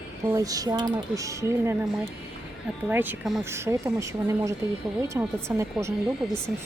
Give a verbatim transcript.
плечами ущільненими, плечиками вшитими, що ви не можете їх витягнути. Це не кожен любить. вісімсот